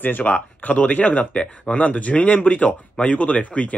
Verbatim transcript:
電所が稼働できなくなって、まあ、なんとじゅうにねんぶりと、まあ、いうことで福井県